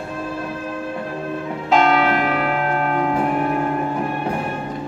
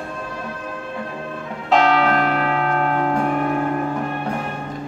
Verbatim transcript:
(no speech)